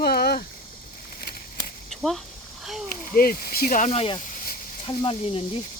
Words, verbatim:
좋아. 좋아? 아유. 내일 비가 안 와야 잘 말리는데.